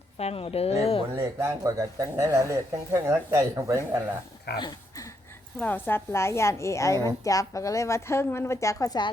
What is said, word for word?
ฟังเอาเด้อเลขบนเลขล่างก่อนกับจังไหนล่ะเลขทั้งทั้งทั้งใจลงไปกันล่ะครับเราสัตว์หลายยาน เอ ไอ มันจับแล้วก็เลยว่าเทิงมันมาจากภาษา